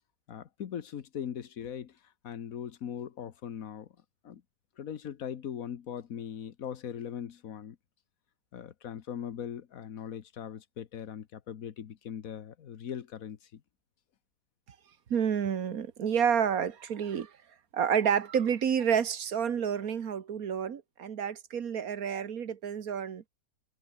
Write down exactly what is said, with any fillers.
Uh, people switch the industry, right, and roles more often now. Uh, credential tied to one path may lose a relevance one. Uh, transformable uh, knowledge travels better, and capability became the real currency. Hmm. Yeah, actually, uh, adaptability rests on learning how to learn, and that skill rarely depends on